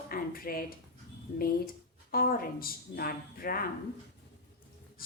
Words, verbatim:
and red made orange, not brown.